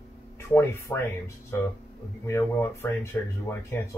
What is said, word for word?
twenty frames. So we know we want frames here because we want to cancel